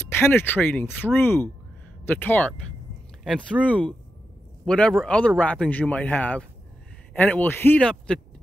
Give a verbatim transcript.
penetrating through the tarp and through whatever other wrappings you might have, and it will heat up the